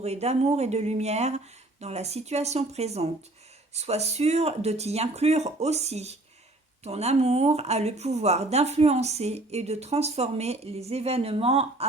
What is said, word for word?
d'amour et de lumière dans la situation présente. Sois sûr de t'y inclure aussi. Ton amour a le pouvoir d'influencer et de transformer les événements